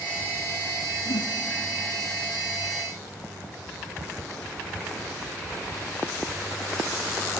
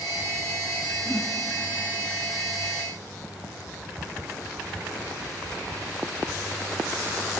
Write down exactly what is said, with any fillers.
(no speech)